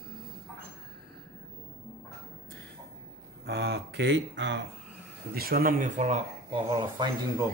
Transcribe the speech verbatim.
Okay, uh, this one I'm for a finding rope.